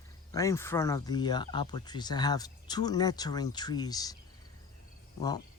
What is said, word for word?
Right in front of the uh, apple trees, I have two nectarine trees. Well,